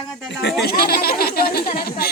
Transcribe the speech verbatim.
nga dalawa.